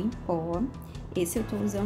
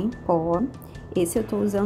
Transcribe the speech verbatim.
Pó. Esse eu tô usando